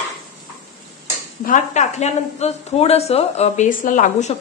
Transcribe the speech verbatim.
भात टाकल्यानंतर थोडंसं बेसला लागू शकतो.